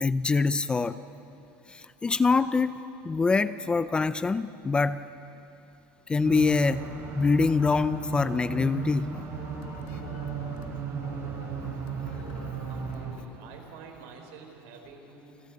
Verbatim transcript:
edged sword. It's not it great for connection, but can be a breeding ground for negativity. Um, I find myself having to